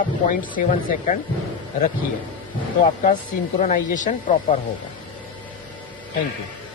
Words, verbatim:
Point seven second रखिए तो आपका सिंक्रोनाइजेशन प्रॉपर होगा। Thank you.